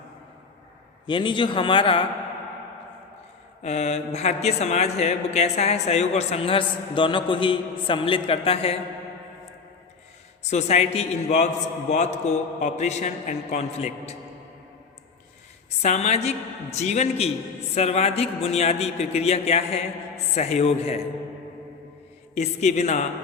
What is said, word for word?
यानी जो हमारा भारतीय समाज है वो कैसा है, सहयोग और संघर्ष दोनों को ही सम्मिलित करता है। Society involves both cooperation and conflict. सामाजिक जीवन की सर्वाधिक बुनियादी प्रक्रिया क्या है? सहयोग है। इसके बिना